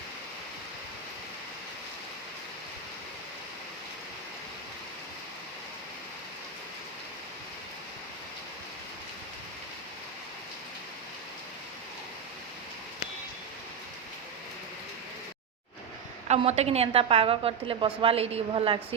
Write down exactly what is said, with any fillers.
आ मते कि एंता पाग करथिले बसवा लई भल लागसी।